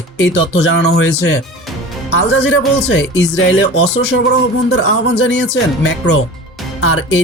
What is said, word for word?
এই তথ্য জানানো হয়েছে। আল জাজিরা বলছে ইসরায়েলে অস্ত্র সরবরাহ বন্ধের আহ্বান জানিয়েছেন ম্যাক্রো। আর এই